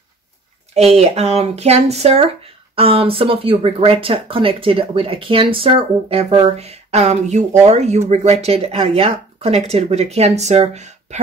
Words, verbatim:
a um, Cancer. Um, some of you regret connected with a Cancer. Whoever um, you are, you regretted, uh, yeah, connected with a Cancer